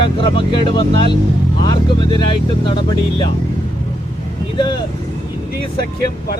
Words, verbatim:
ക്രമക്കേട് വന്നാൽ ആർക്കുമെതിരായിട്ടും നടപടിയില്ല. ഇത് ഇന്ത്യ സഖ്യം